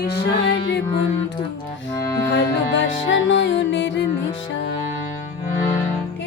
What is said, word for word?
রে বন্ধু ভালোবাসা নয়নের নেশা।